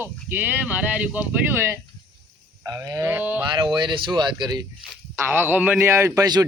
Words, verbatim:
કે મારે આ કોમ પડ્યું હે હવે મારે ઓયરે શું વાત કરી આવા કોમ નહીં આવે પછી